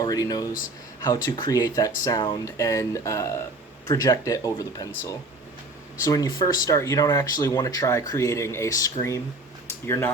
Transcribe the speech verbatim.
already knows how to create that sound and uh, project it over the pencil. So when you first start, you don't actually want to try creating a scream. You're not